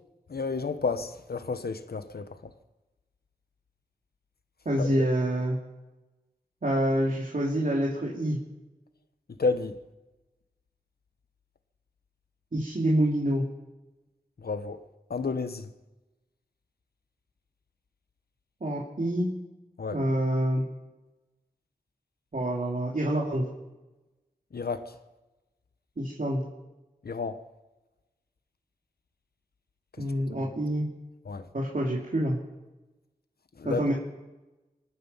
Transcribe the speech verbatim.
Et j'en passe. Là, je crois que ça y est, je suis plus inspiré par contre. Vas-y, euh, euh, je choisis la lettre I. Italie, Ici les Moulineaux. bravo. Indonésie, En I, ouais. euh, oh là là, Irlande. Irak, Islande. Iran. Qu'est-ce que tu Hmm, peux En donner? I, Ouais. franchement, j'ai plus là. Attends, La- mais